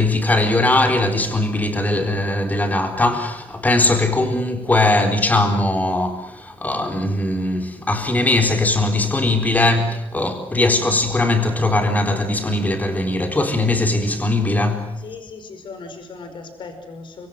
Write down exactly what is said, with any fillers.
verificare gli orari e la disponibilità del, della data. Penso che comunque, diciamo, um, a fine mese che sono disponibile, uh, riesco sicuramente a trovare una data disponibile per venire. Tu a fine mese sei disponibile? Sì, sì, ci sono, ci sono, ti aspetto assolutamente.